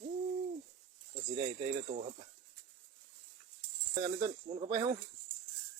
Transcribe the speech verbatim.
อู้ก็สิได้แต่ละตัวครับถ้ากันนี่ต้นหมุนเข้าไปเฮา